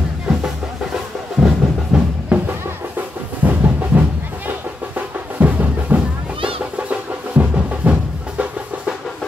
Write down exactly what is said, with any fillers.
(no speech)